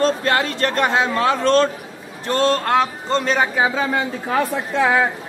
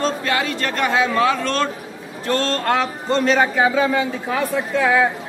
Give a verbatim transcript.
तो प्यारी जगह है माल रोड, जो आपको मेरा कैमरामैन दिखा सकता है।